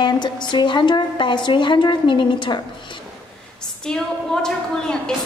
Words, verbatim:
and three hundred by three hundred millimeter. Still, water cooling is